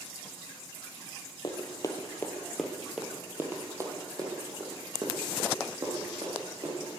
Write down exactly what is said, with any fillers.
(no speech)